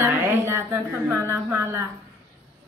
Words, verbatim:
Bismillahirrahmanirrahim.